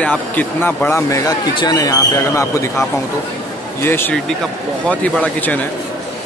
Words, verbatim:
आप कितना बड़ा मेगा किचन है यहाँ पे, अगर मैं आपको दिखा पाऊँ तो। ये शिरडी का बहुत ही बड़ा किचन है।